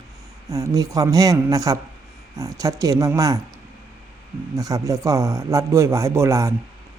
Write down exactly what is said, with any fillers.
มีความแห้งนะครับชัดเจนมากๆนะครับแล้วก็รัดด้วยหวายโบราณ